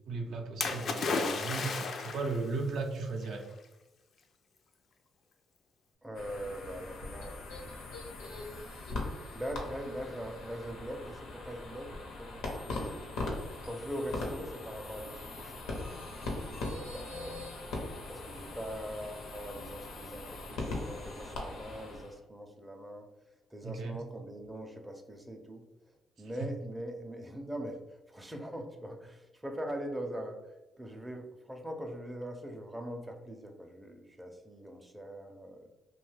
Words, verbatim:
tous les plats possibles. C'est quoi le, le plat que tu choisirais? euh, Là, là, là, là, là, je bloque, je sais pourquoi je bloque. Quand je vais au resto, c'est par rapport à la parce que j'ai pas les instruments sur la main, des instruments qui ont des noms, je sais pas ce que c'est et tout. Mais, mais, mais, non mais, franchement, tu vois, je préfère aller dans un, que je vais, franchement, quand je vais dans un resto, je veux vraiment me faire plaisir, quoi. Je, je suis assis, on me sert, euh,